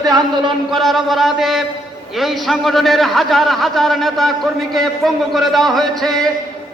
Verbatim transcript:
আন্দোলন করার অপরাধে এই সংগঠনের হাজার হাজার নেতা কর্মীকে পঙ্গু করে দেওয়া হয়েছে।